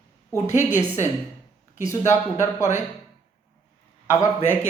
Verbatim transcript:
উঠে গেছেন, কিছু ধাপ ওঠার পরে আবার ব্যাকে